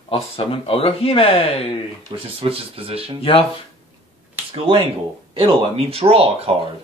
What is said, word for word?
Also summon Otohime! Which is switches position. Yup. Skill Angle. It'll let me draw a card.